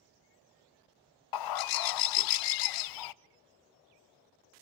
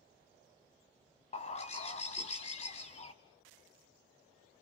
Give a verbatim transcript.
(no speech)